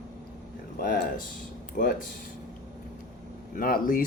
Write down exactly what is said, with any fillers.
And last, but not least,